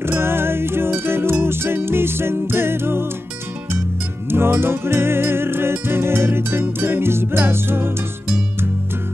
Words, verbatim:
rayo de luz en mi sendero. No logré retenerte entre mis brazos,